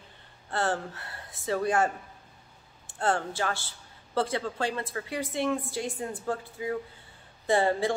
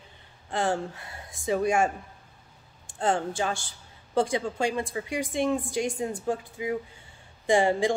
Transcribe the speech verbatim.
Um, so we got um, Josh booked up appointments for piercings. Jason's booked through the middle